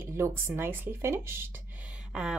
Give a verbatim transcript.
looks nicely finished. Uh,